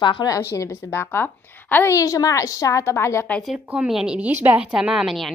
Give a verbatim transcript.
فاخرون أول شي نلبس الباقة. هذا يا جماعة الشعر طبعا لقيت لكم يعني بيشبه تماما يعني